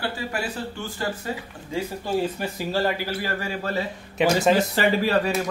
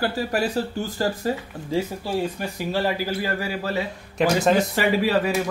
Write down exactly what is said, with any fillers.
करते हैं पहले से टू स्टेप से। देख सकते हो इसमें सिंगल आर्टिकल भी अवेलेबल है और इसमें सेट भी अवेलेबल